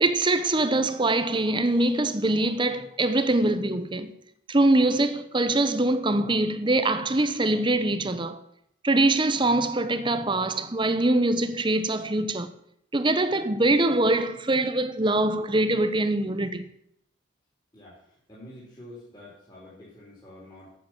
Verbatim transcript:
It sits with us quietly and make us believe that everything will be okay. Through music, cultures don't compete, they actually celebrate each other. Traditional songs protect our past while new music creates our future. Together they build a world filled with love, creativity and unity. Yeah, the music shows that our differences are not